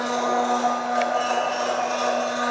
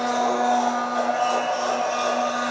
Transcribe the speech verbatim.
(no speech)